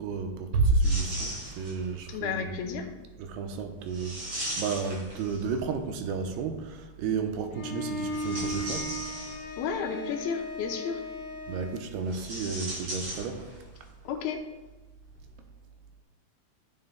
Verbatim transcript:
pour, pour toutes ces suggestions. Et je ferai, bah, avec plaisir. Je ferai en sorte de, bah, de, de les prendre en considération et on pourra continuer ces discussions une prochaine fois. Ouais, avec plaisir, bien sûr. Bah écoute, je te remercie et je te dis à tout à l'heure. Ok.